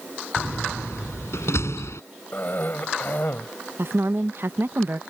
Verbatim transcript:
Kath Norman, Kath Mecklenburg.